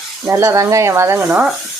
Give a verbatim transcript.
நல்லா வெங்காயம் வதங்கணும்.